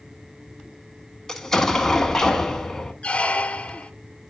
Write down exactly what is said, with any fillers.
(no speech)